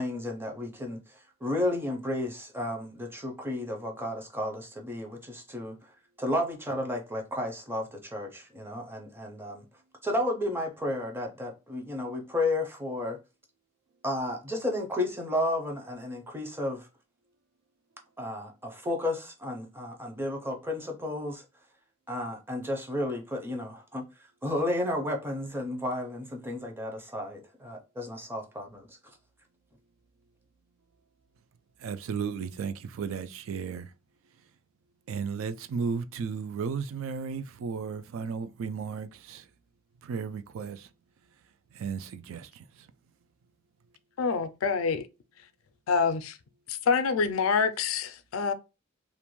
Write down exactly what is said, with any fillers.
and that we can really embrace um, the true creed of what God has called us to be, which is to to love each other like like Christ loved the church, you know. And and um, so that would be my prayer, that that we, you know, we pray for uh, just an increase in love and, and an increase of uh, a focus on uh, on biblical principles, uh, and just really put, you know, laying our weapons and violence and things like that aside uh, does not solve problems. Absolutely. Thank you for that share. And let's move to Rosemary for final remarks, prayer requests, and suggestions. All right. Um, final remarks. Uh,